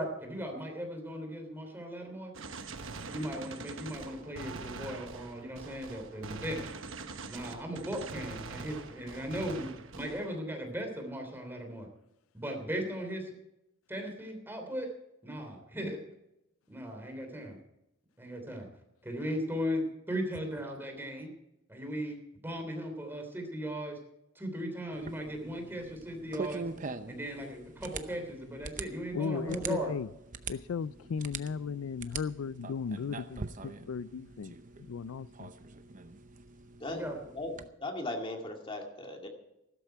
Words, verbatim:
If you got Mike Evans going against Marshawn Lattimore, you might want to you might want to play it to the boy, uh, you know what I'm saying, the, the, the bench. Now, I'm a Bucs fan, and, his, and I know Mike Evans got the best of Marshawn Lattimore, but based on his fantasy output, nah, nah, I ain't got time. I ain't got time. Because you ain't scoring three touchdowns that game, and you ain't bombing him for uh, sixty yards two, three times. You might get one catch for sixty yards, Clicking pen. and then like a, a couple catches, but that's it. You ain't going to yard. It shows Keenan Allen and Herbert stop, doing good against Pittsburgh defense. Doing awesome. Pause for a second. That, that'd be like main for the fact that they